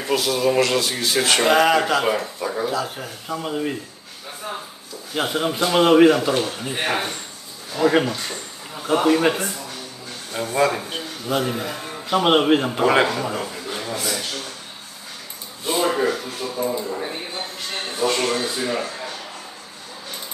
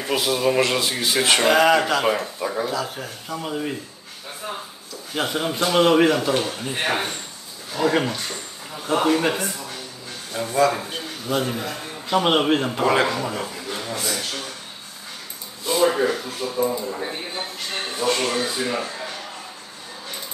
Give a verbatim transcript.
После да може да си ги сечеме. Да, така. Така да? Така, само да види. Јас сакам само да видам првото, ништо. Можемо. Како имете? Владимир. Владимир. Само да видам првото. Добре, туто таму. Зашо да не си на...